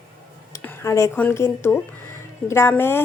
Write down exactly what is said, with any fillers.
আর এখন কিন্তু গ্রামে